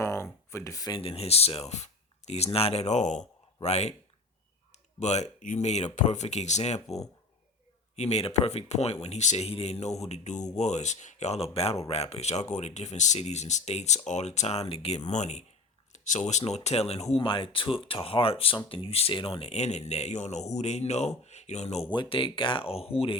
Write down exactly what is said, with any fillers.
wrong for defending himself. He's not at all, right? But you made a perfect example. He made a perfect point when he said he didn't know who the dude was. Y'all are battle rappers. Y'all go to different cities and states all the time to get money. So it's no telling who might have took to heart something you said on the internet. You don't know who they know. You don't know what they got or who they